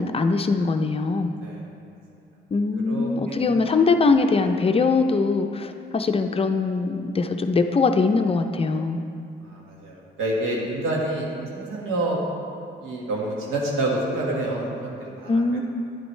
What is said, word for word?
않으시는 거네요. 음 어떻게 보면 상대방에 대한 배려도 사실은 그런 데서 좀 내포가 돼 있는 것 같아요. 음.